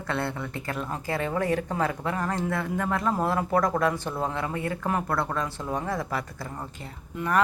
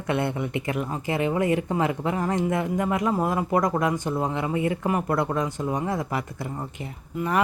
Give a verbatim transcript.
Colour கலட்டிக்கிறலாம். Okay, எவ்வளோ இறுக்கமாக இருக்குது பாருங்கள். ஆனால் இந்த இந்த மாதிரிலாம் மோதிரம் போடக்கூடாதுன்னு சொல்லுவாங்க, ரொம்ப இறுக்கமாக போடக்கூடாதுன்னு சொல்லுவாங்க, அதை பார்த்துக்கிறேங்க. ஓகே, நான்